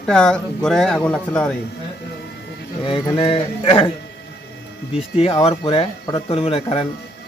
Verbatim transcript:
একটা ঘরে আগুন লাগছিল আর এখানে বৃষ্টি আওয়ার পরে হঠাৎ করে মিলে কারেন্ট